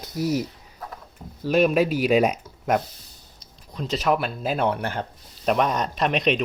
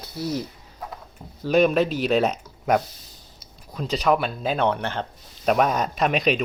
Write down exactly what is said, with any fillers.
ที่เริ่มได้ดีเลยแหละแบบคุณจะชอบมันแน่นอนนะครับแต่ว่าถ้าไม่เคยดู